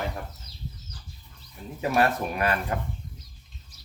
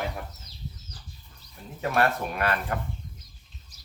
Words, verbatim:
ครับวันนี้จะมาส่งงานครับ